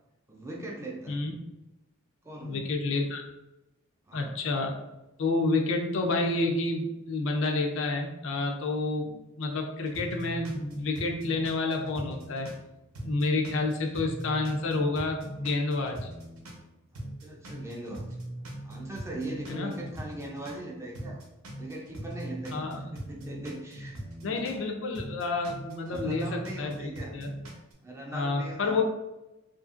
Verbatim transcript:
Wicket लेता है? हम्म। कौन वो? विकेट लेता। हाँ। अच्छा। तो विकेट तो भाई एक ही बंदा लेता है, आ, तो मतलब क्रिकेट में विकेट लेने वाला कौन होता है? मेरे ख्याल से तो इसका आंसर होगा गेंदबाज। अच्छा, गेंदबाज। आंसर सही है, है लेकिन ना? विकेट खाली गेंदबाज ही लेता है क्या? विकेट कीपर नहीं लेता हाँ। क्या? नहीं नहीं, बिल्कुल आ, मतलब ले रन आउट नहीं सकता है होते क्या? विकेट यार। रन आउट हाँ, नहीं पर होते? वो